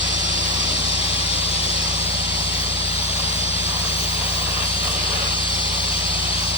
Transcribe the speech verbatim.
(no speech)